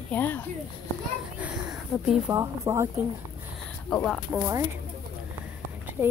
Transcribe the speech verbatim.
yeah, I'll be vlogging a lot more.